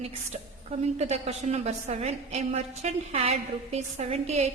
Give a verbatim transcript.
Next, coming to the question number seven, a merchant had rupees seventy-eight